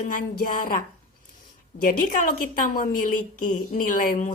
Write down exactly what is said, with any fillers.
dengan jarak. Jadi kalau kita memiliki nilai